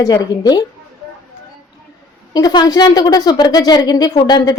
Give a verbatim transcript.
జరిగింది. ఇంకా ఫంక్షన్ అంతా కూడా సూపర్ గా జరిగింది. ఫుడ్ అంతా